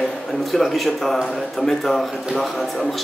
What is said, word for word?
אני מתחיל להרגיש את המתח, את הלחץ,